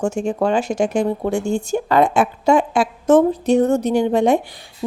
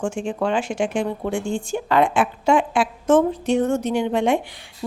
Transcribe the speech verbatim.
থেকে করা সেটাকে আমি করে দিয়েছি। আর একটা একদম যেহেতু দিনের বেলায়